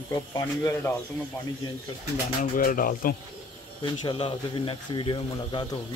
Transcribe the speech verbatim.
तो पानी वगैरह डालता हूँ मैं, पानी चेंज करता हूँ, दाना वगैरह डालता हूँ। तो इंशाल्लाह आपसे फिर नेक्स्ट वीडियो में मुलाकात होगी।